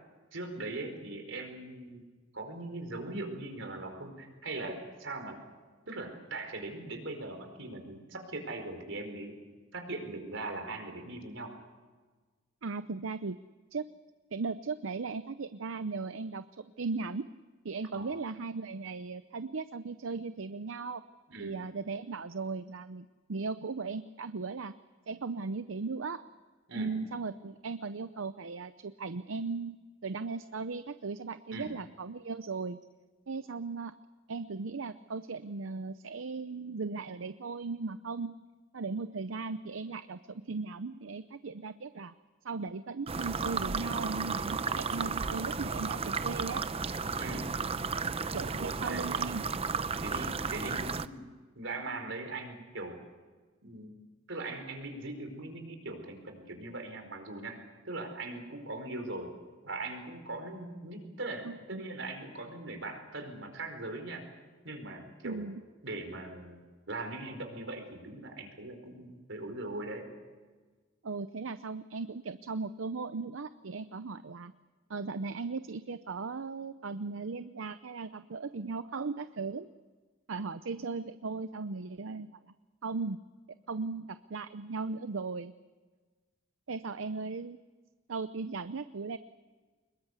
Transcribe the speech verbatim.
trước đấy ấy, thì em có những cái dấu hiệu nghi ngờ nào không, hay là sao mà, tức là tại phải đến đến bây giờ mà khi mà sắp chia tay rồi thì em mới phát hiện được ra là hai người đấy đi với nhau. À thực ra thì trước cái đợt trước đấy là em phát hiện ra nhờ em đọc trộm tin nhắn, thì em có biết là Ờ. hai người này thân thiết sau khi chơi như thế với nhau. Thì Ừ. à, đợt đấy em bảo rồi là người, người yêu cũ của em cũng đã hứa là sẽ không làm như thế nữa. Ừm, Ừ. xong rồi em còn yêu cầu phải à, chụp ảnh em rồi đăng lên story các thứ cho bạn kia Ừ. biết là có người yêu rồi. Thế xong à, em cứ nghĩ là câu chuyện ờ, sẽ dừng lại ở đấy thôi, nhưng mà không. Sau đấy một thời gian thì em lại đọc trộm tin nhắn thì em phát hiện ra tiếp là sau đấy vẫn đi chơi với nhau như là như cái lúc mà em đã về quê ấy. Ừ. Kiểu phía Ủa, sau thế, lưng em. thế thì thế thì cũng dã man đấy anh, kiểu ừm, tức là anh anh định dị ứng với những cái kiểu thành phần kiểu như vậy nha, mặc dù nha, tức là anh cũng có người yêu rồi, và anh cũng có những, những tức là tất nhiên là anh cũng có những người bạn thân mà khác giới nha, nhưng mà Ừ. kiểu để mà làm những hành động như vậy thì đúng là anh thấy là cũng hơi ối rồi ôi đấy. Ừ, thế là xong em cũng kiểu cho một cơ hội nữa thì em có hỏi là ờ, dạo này anh với chị kia có còn liên lạc hay là gặp gỡ thì nhau không các thứ, hỏi hỏi chơi chơi vậy thôi, xong người yêu em bảo là không, sẽ không gặp lại nhau nữa rồi. Thế sao em mới sâu tin nhắn các thứ lên.